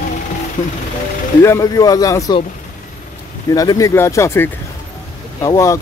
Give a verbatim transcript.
Yeah, my viewers and sub. You know the middle of traffic. I walk